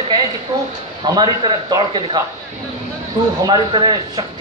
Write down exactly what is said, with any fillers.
कहें कि तू हमारी तरह दौड़ के दिखा, तू हमारी तरह शक्ति